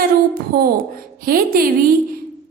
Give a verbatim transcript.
रूप हो, हे देवी